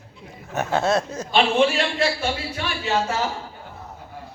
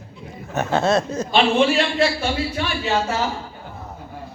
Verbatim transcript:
અને ઓલી એમ કે તમે ક્યાં ગયા હતા?